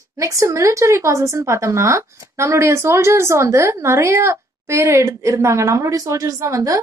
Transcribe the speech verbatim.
Next military காசஸ்ன்னு பார்த்தோம்னா நம்மளுடைய soldiers வந்து நிறைய பேர் இருந்தாங்க. நம்மளுடைய சோல்ஜர்ஸ் தான் வந்து